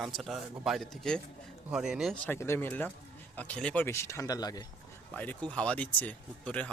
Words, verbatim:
গামছাটা বাইরে থেকে ঘরে এনে সাইকেলে মেললাম। আর খেলে পর বেশি ঠান্ডা লাগে, বাইরে খুব হাওয়া দিচ্ছে, উত্তরের